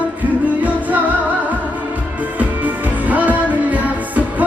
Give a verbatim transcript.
그 여자